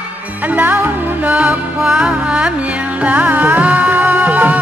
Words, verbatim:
အလောင်းတော်ခွာမြင်လား